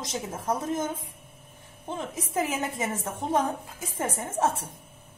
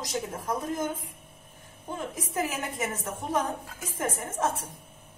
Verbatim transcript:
Bu şekilde kaldırıyoruz. Bunu ister yemeklerinizde kullanın, isterseniz atın.